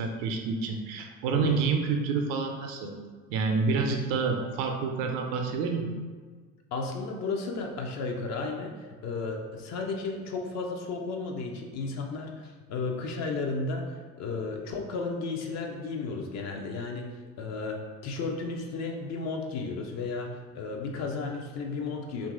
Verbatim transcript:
geçtiği için. Oranın giyim kültürü falan nasıl? Yani biraz da farklılıklardan bahsedelim mi? Aslında burası da aşağı yukarı aynı. Eee, sadece çok fazla soğuk olmadığı için insanlar eee, kış aylarında eee, çok kalın giysiler giymiyoruz genelde. Yani eee, tişörtün üstüne bir mont giyiyoruz veya eee, bir kazağın üstüne bir mont giyiyoruz.